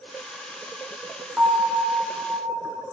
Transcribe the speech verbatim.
(no speech)